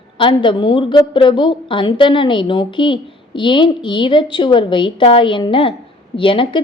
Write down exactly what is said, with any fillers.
அந்த மூர்க்கப்பிரபு அந்தணனை நோக்கி, ஏன் ஈரச்சுவர் வைத்தாயென்ன? எனக்கு